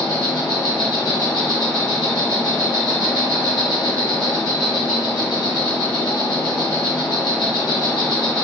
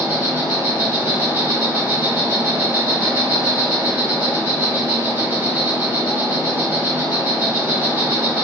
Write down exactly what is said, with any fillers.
(no speech)